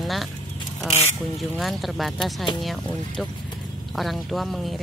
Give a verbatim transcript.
karena uh, kunjungan terbatas hanya untuk orang tua mengirim